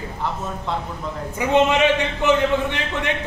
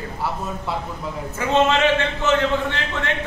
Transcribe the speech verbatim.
आपण पारपट बघायचं। प्रभु हमारे दिल को जब हृदय को देखता